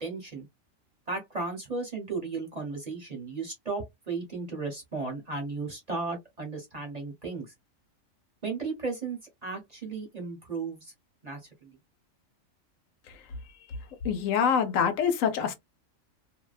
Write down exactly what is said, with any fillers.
tension that transfers into real conversation. You stop waiting to respond and you start understanding things. Mental presence actually improves naturally. Yeah, that is such a